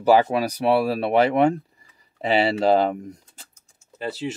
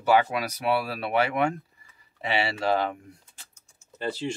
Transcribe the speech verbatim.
The black one is smaller than the white one, and um, that's usually